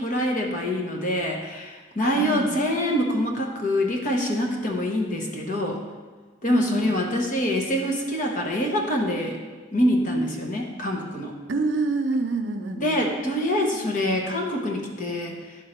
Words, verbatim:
捉えればいいので、内容全部細かく理解しなくてもいいんですけど、でもそれ私 エスエフ 好きだから映画館で見に行ったんですよね、韓国の。でとりあえずそれ韓国に来て